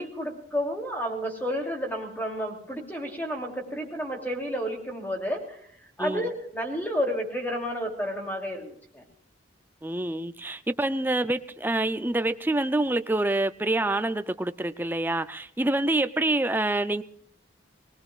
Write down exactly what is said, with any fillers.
குடுக்கவும், அவங்க சொல்றது நம்ம நம்ம பிடிச்ச விஷயம் நமக்கு திருப்பி நம்ம செவியில ஒலிக்கும்போது, அது ம். நல்ல ஒரு வெற்றிகரமான ஒரு தருணமாக இருந்துச்சுங்க. ம். இப்ப இந்த வெற் அ இந்த வெற்றி வந்து உங்களுக்கு ஒரு பெரிய ஆனந்தத்த குடுத்துருக்கு இல்லையா? இது வந்து எப்படி அ நீங்க